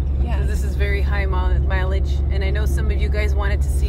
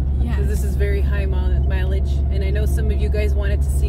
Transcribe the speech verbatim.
Yes. This is very high mileage, and I know some of you guys wanted to see